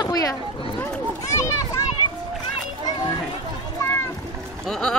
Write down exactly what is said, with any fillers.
Kuya. Oh, oh,